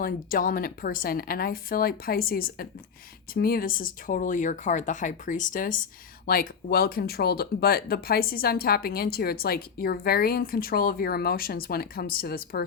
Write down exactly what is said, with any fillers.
and dominant person. And I feel like Pisces, to me, this is totally your card, the High Priestess, like well-controlled. But the Pisces I'm tapping into, it's like you're very in control of your emotions when it comes to this person.